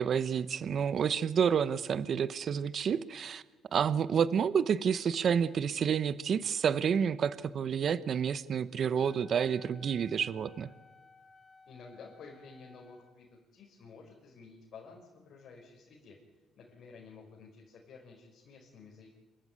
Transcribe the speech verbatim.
возить. Ну, очень здорово, на самом деле, это всё звучит. А в вот могут такие случайные переселения птиц со временем как-то повлиять на местную природу, да, или другие виды животных? Иногда появление новых видов птиц может изменить баланс в окружающей среде. Например, они могут начать соперничать с местными за еду.